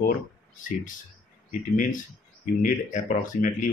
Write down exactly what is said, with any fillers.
four seats. It means you need approximately